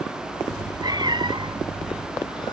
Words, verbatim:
(no speech)